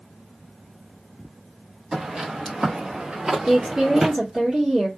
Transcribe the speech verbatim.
The experience of thirty years